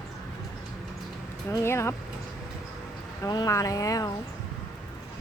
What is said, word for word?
อย่างนี้นะครับน้องมาแล้ว